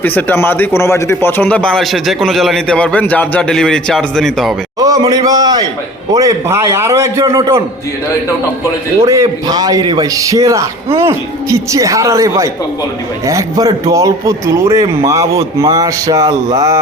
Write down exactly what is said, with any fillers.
পিসেরটা মাদি, কোনোবার যদি পছন্দ হয় বাংলাদেশের যে কোনো জেলা নিতে পারবেন, যার যার ডেলিভারি চার্জ দিয়ে নিতে হবে। ও মনির ভাই, ওরে ভাই আরো একজন নটন, ওরে ভাই রে ভাই সেরা, কি চেহারা রে ভাই, একবারে ডল পুতুল, ওরে মাবুত মাশাআল্লাহ।